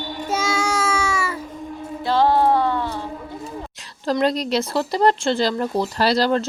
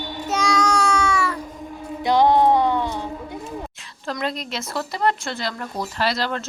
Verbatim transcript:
তোমরা কি গেস করতে পারছো যে আমরা কোথায় যাবার